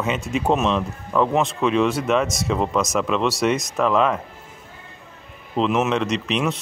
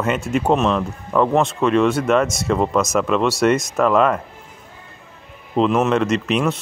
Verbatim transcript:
corrente de comando. Algumas curiosidades que eu vou passar para vocês. Está lá o número de pinos